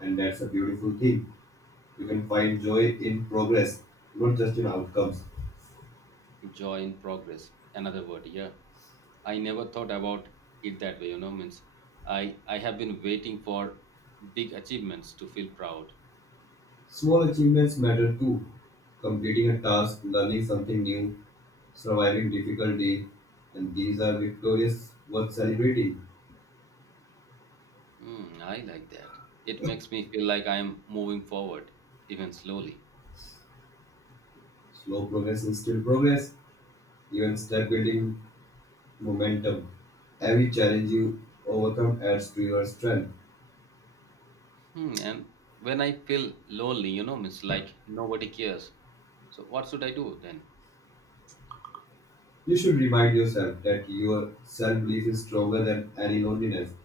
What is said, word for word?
and that's a beautiful thing. You can find joy in progress, not just in outcomes. Joy in progress. Another word, yeah. I never thought about it that way, you know, means I I have been waiting for big achievements to feel proud. Small achievements matter too. Completing a task, learning something new, surviving difficulty, and these are victorious worth celebrating. Hmm, I like that. It makes me feel like I am moving forward, even slowly. Slow progress is still progress. Even step building momentum. Every challenge you overcome adds to your strength. Hmm, and when I feel lonely, you know, means like nobody cares. So what should I do then? You should remind yourself that your self belief is stronger than any loneliness.